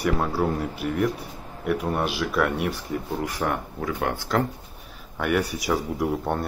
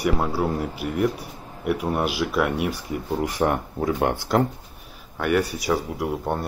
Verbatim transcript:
Всем огромный привет! Это у нас ЖК Невские паруса в Рыбацком. А я сейчас буду выполнять